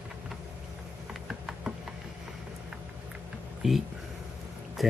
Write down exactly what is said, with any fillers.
y